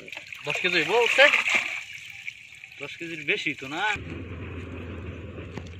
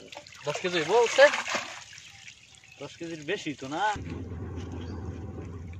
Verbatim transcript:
দশ কেজি বলছে দশ কেজির বেশি তো না